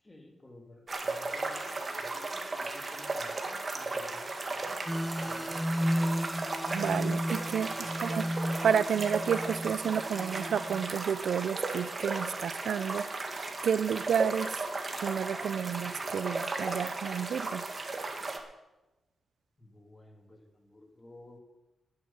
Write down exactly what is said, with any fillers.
E por Vale, es que como para tener aquí esto estoy haciendo como unos apuntes de todos los tips que me estás dando. ¿Qué lugares tú me recomiendas que vea allá en Hamburgo? Bueno, pues en Hamburgo